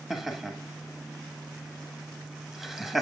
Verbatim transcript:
(no speech)